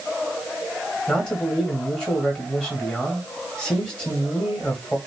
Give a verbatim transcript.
Not to believe in mutual recognition beyond seems to me a